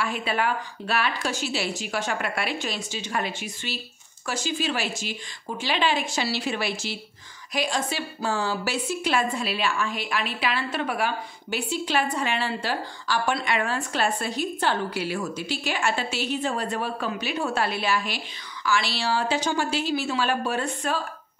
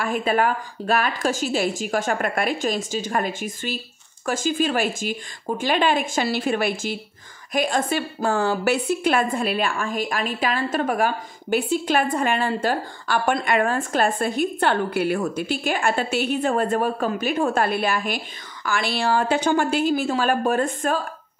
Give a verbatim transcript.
आहे त्याला गाठ कशी द्यायची, कशा प्रकारे चेन स्टिच घालायची, सुई कशी फिरवायची, कुठल्या डायरेक्शननी फिरवायची, हे असे बेसिक क्लास झालेले आहे. आणि त्यानंतर बघा बेसिक क्लास झाल्यानंतर आपण ॲडव्हान्स क्लासही चालू केले होते. ठीक आहे, आता तेही जवळजवळ कंप्लीट होत आलेले आहे आणि त्याच्यामध्येही मी तुम्हाला बरंचसं